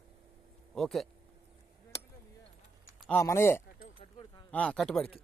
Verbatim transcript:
okay మనయే కట్టుబడికి